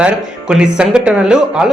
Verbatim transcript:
కొన్ని సంఘటనలు